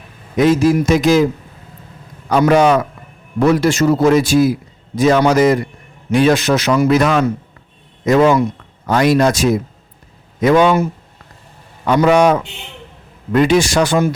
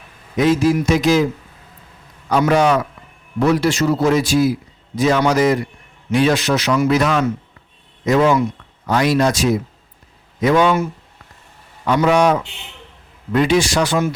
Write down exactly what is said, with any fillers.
এই দিন থেকে আমরা বলতে শুরু করেছি যে আমাদের নিজস্ব সংবিধান এবং আইন আছে এবং আমরা ব্রিটিশ শাসন